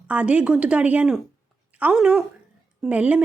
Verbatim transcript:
అదే గొంతుతో అడిగాను. అవును, మెల్లమె